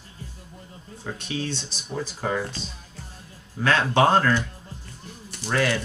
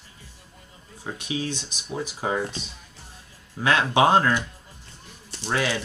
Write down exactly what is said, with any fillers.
For Keys Sports Cards. Matt Bonner, red.